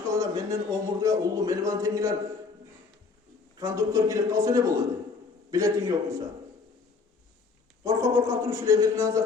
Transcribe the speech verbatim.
Menden omurga, ulu, melivan tengiler konduktor girip kalsa ne boladı? Biletin yokmusa. Korka korka turuşuyla gelin azak.